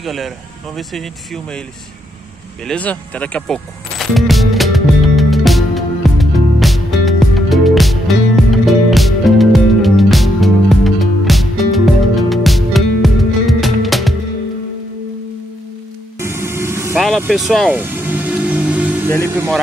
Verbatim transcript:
Galera, vamos ver se a gente filma eles. Beleza? Até daqui a pouco. Fala pessoal, Felipe Moraes.